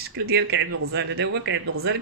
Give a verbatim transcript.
الشكل ديال كعب الغزال. هذا هو كعب الغزال